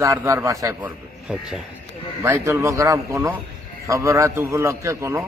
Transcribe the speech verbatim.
তার তার বাসায় পড়বে। আচ্ছা, বাইতুল মোকাররম কোনো শবে বরাত উপলক্ষে কোনো